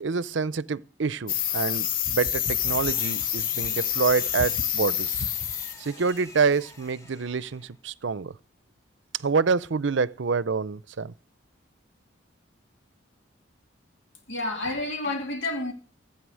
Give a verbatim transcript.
is a sensitive issue, and better technology is being deployed at borders. Security ties make the relationship stronger. What else would you like to add on, Sam? Yeah, I really want with the